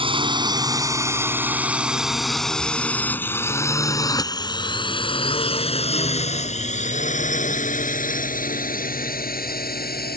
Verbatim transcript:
(no speech)